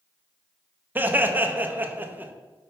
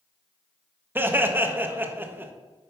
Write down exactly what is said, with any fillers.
(no speech)